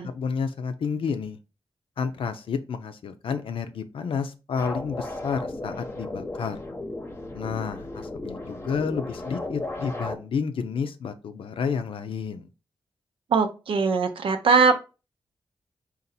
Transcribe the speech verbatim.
Karbonnya sangat tinggi nih. Antrasit menghasilkan energi panas paling besar saat dibakar. Nah, asapnya juga lebih sedikit dibanding jenis batu bara yang lain. Oke, ternyata